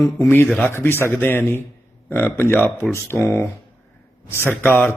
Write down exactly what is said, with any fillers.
ਉਮੀਦ ਰੱਖ ਵੀ ਸਕਦੇ ਆ ਨਹੀਂ ਪੰਜਾਬ ਪੁਲਿਸ ਤੋਂ, ਸਰਕਾਰ